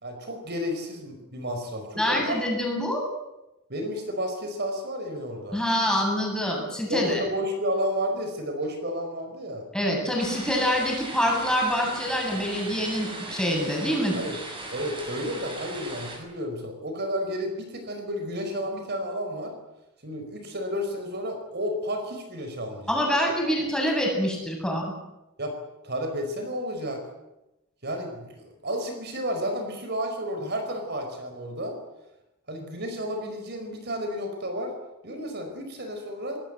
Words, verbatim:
Yani çok gereksiz bir masraf. Çok Nerede abartı. dedin bu? Benim işte basket sahası var ya evin orada. Ha, anladım. Ortada Sitede. boş bir alan vardı ya, sitede boş bir alan vardı ya. Evet, tabii sitelerdeki parklar, bahçeler de belediyenin şeyinde değil mi? Hayır. Evet öyle de hayır yani şunu diyorum sana. O kadar gerek bir tek hani böyle güneş alan bir tane alan var. Şimdi üç sene dört sene sonra o park hiç güneş almayacak. Ama belki biri talep etmiştir Kaan. Ya talep etse ne olacak? Yani azıcık bir şey var. Zaten bir sürü ağaç var orada. Her taraf ağaç yani orada. Hani güneş alabileceğin bir tane bir nokta var. Diyorum mesela üç sene sonra